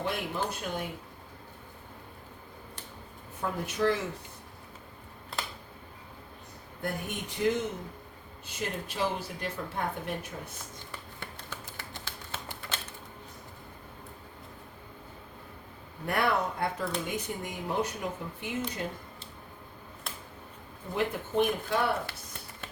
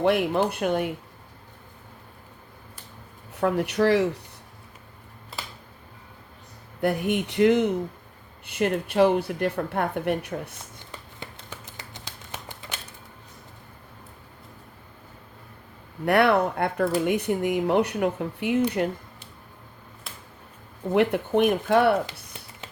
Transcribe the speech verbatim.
away emotionally from the truth that he too should have chose a different path of interest. Now, after releasing the emotional confusion with the Queen of Cups,